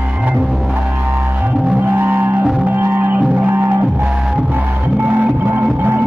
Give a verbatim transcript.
(no speech)